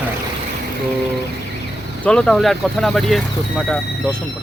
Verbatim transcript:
হ্যাঁ, তো চলো তাহলে আর কথা না বাড়িয়ে প্রতিমাটা দর্শন করো।